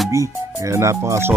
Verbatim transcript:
B. Kaya napaka